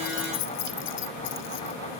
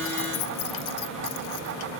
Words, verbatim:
(no speech)